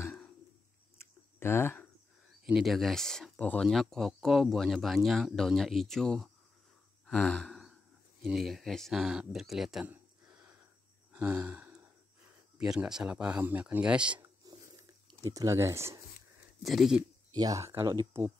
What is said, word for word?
Dah, ini dia guys, pohonnya kokoh, buahnya banyak, daunnya hijau. Nah, ini ya guys, nah biar kelihatan, nah biar nggak salah paham ya kan guys. Itulah guys. Jadi ya kalau dipupuk